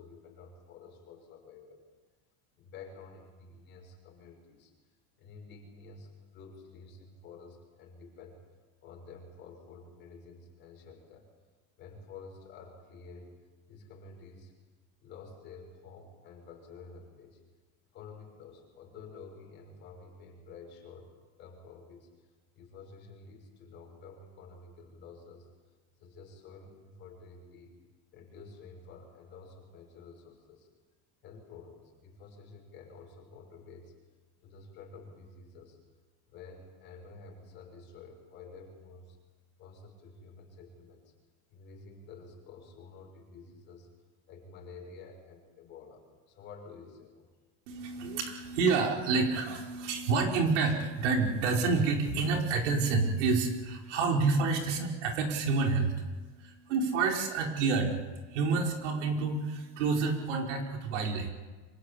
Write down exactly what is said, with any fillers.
depend on forests for survival. In background igneous communities, many igneous groups live in forests and depend on them for food, medicines, and shelter. When forests are cleared, these communities lost their home and cultural heritage. Economic loss. Although logging and farming may provide short-term profits, deforestation leads to long-term economic losses such as soil infertility, reduced rainfall, and loss of natural resources. Health problems. Deforestation can also contribute to the spread of diseases. When animal habitats are destroyed, wildlife moves closer to human settlements, increasing the risk of zoonotic diseases like malaria and Ebola. So, what do you say more? Yeah, like one impact that doesn't get enough attention is how deforestation affects human health. When forests are cleared, humans come into closer contact with wildlife.